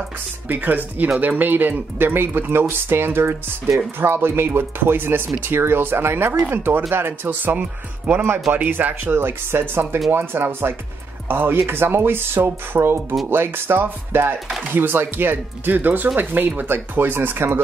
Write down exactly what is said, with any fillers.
because, you know, they're made in, they're made with no standards. They're probably made with poisonous materials, and I never even thought of that until some, one of my buddies actually like said something once, and I was like, oh yeah, because I'm always so pro bootleg stuff that he was like, yeah, dude, those are like made with like poisonous chemicals.